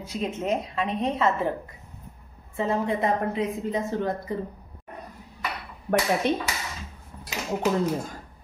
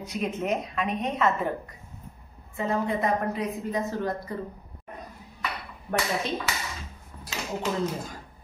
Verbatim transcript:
मिरची घेतली आणि हे अद्रक. चला मग आता आपण रेसिपीला सुरुवात करू. बटाटे उकळून घेऊ.